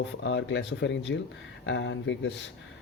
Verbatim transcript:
of our glosopharyngeal and vagus